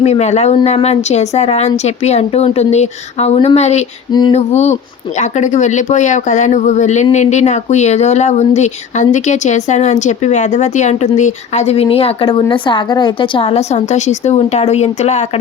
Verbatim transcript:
మేము ఎలా ఉన్నామని చేశారా అని చెప్పి అంటూ ఉంటుంది. అవును మరి నువ్వు అక్కడికి వెళ్ళిపోయావు కదా, నువ్వు వెళ్ళిన నుండి నాకు ఏదోలా ఉంది, అందుకే చేశాను అని చెప్పి వేదవతి అంటుంది. అది విని అక్కడ ఉన్న సాగర్ అయితే చాలా సంతోషిస్తూ ఉంటాడు. ఇంతలో అక్కడ